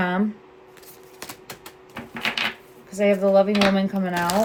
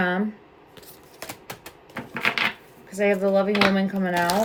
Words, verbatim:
Um, because I have the Loving Woman coming out.